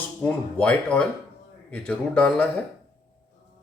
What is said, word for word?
Spoon white oil ये ज़रूर डालना है।